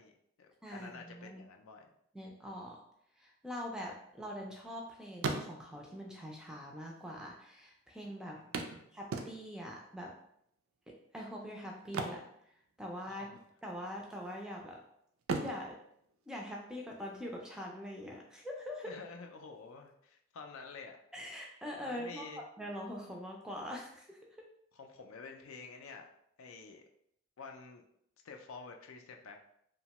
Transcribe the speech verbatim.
เดี๋ยวออันนั้นอาจจะเป็นาอย่างนั้นบ่อยนึกออกเราแบบเราดันชอบเพลงของเขาที่มันช้าๆมากกว่า เพลงแบบแฮปปี้อ่ะแบบ I hope you're happy อ่ะแต่ว่าอ๋อแต่ว่าแต่ว่าอย่าแบบอย่าอย่าแฮปปี้กว่าตอนที่อยู่กับฉันอะไรอย่างเงี้ยโอ้โหตอนนั้นเลยอ่ะเออเออแล้วมีชอบแบบแนวร้องของเขามากกว่าของผมจะเป็นเพลงไอ้เนี่ยไอ้ one step forward three step back